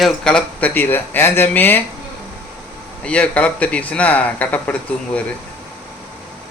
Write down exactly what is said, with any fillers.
கலப்பு தட்டிடு. ஏன் சாமி? ஐயா கலப்பு தட்டிடுச்சுன்னா கட்டப்பட்டு தூங்குவார்.